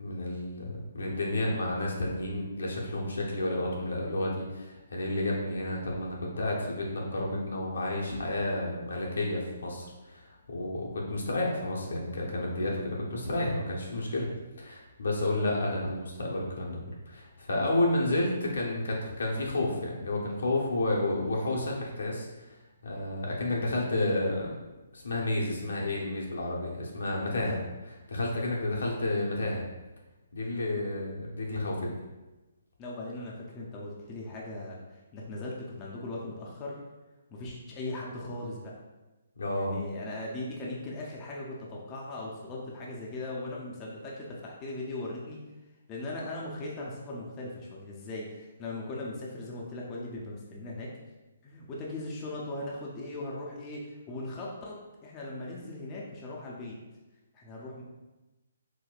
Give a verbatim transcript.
من ال... من الاندماج مع ناس تانيين، لا شكلهم شكلي ولا لغتهم لا لغتي. يعني إيه اللي جابني هنا؟ طب ما انا كنت قاعد في بيتنا مكرم ابنه وعايش حياة ملكية في مصر، وكنت مستريح في مصر يعني ك- كماديات وكده كنت مستريح، ما كانش في مشكلة. بس اقول لا ده المستقبل والكلام ده كله. فاول ما نزلت كان كان كان في خوف، يعني هو كان خوف و- و- وحوسه احساس. آه، اكنك دخلت آه، اسمها ميز، اسمها ايه الميز بالعربي؟ اسمها متاهه. دخلت اكنك دخلت متاهه. دي اللي دي اللي خوفتني. لا وبعدين انا فاكر انت قلت لي حاجه، انك نزلت كنت عندكم الوقت متاخر، ومفيش اي حد خالص بقى. اه. يعني انا دي دي كان يمكن اخر حاجه كنت اتوقعها، او اتصدمت بحاجه زي كده وانا ما صدقتكش. انت فتحت لي فيديو ووريتني، لان انا انا مخيلتي عن السفر مختلفه شويه. ازاي؟ احنا لما كنا بنسافر زي ما قلت لك والدي بيبقى مستنينا هناك، وتجهيز الشنط وهناخد ايه وهنروح ايه ونخطط. احنا لما ننزل هناك مش هنروح على البيت، احنا هنروح